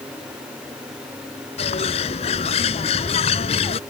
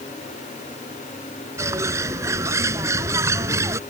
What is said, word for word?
(no speech)